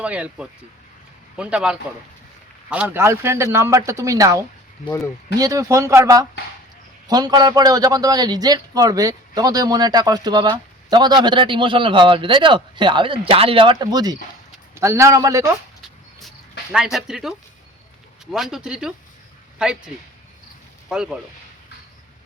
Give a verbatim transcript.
তোমাকে হেল্প করছি, ফোনটা বার করো। আমার গার্লফ্রেন্ডের নাম্বারটা তুমি নাও, বলো, নিয়ে তুমি ফোন করবা। ফোন করার পরে ও যখন তোমাকে রিজেক্ট করবে তখন তুমি মনে একটা কষ্ট পাবা, তখন তোমার ভেতরে একটা ইমোশনাল ভাব আসবে, তাই তো? আমি তো জানি, ব্যাপারটা বুঝি। তাহলে নাও নাম্বার লেখো, nine five three two one two three two five three, call করো।